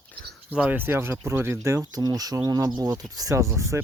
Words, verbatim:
Завість я вже прорідив, тому що вона була тут вся засипана.